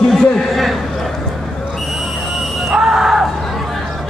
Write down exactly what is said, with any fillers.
Defense.